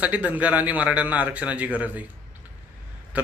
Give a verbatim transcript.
साठी धनगर आणि मराठ्यांना आरक्षणाची गरज आहे.